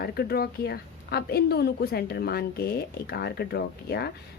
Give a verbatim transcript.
Arc draw किया। अब इन दोनों को सेंटर मान के एक आर्क ड्रॉ किया